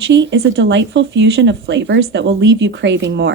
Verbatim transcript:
Mochi is a delightful fusion of flavors that will leave you craving more.